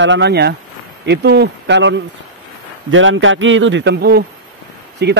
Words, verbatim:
Jalanannya itu kalau jalan kaki itu ditempuh sekitar